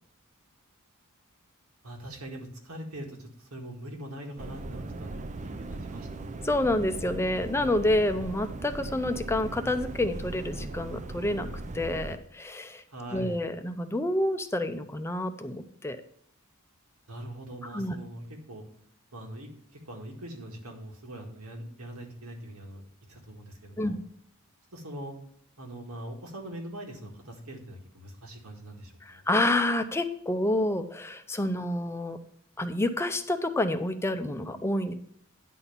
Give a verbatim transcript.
まあ、確かにでも疲れてるとちょっとそれも無理もないのかなってのはちょっと感じました。そうなんですよね。なので、もう全くその時間、片付けに取れる時間が取れなくて、はい。で、なんかどうしたらいいのかなと思って。なるほど。まあ、そはい。の、結構、まあ、あの、い結構、あの、育児の時間もすごい、あの、やんやらないといけないっていう風に、あの、言ってたと思うんですけども、うん。ちょっと、その、あの、まあ、お子さんの目の前で、その、片付けるっていうのは結構難しい感じなんでしょうか？ああ、結構、その、あの、床下とかに置いてあるものが多いん